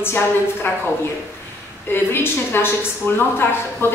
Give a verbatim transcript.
Specjalnym w Krakowie. W licznych naszych wspólnotach